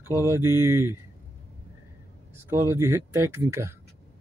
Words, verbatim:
Escola de Escola de técnica.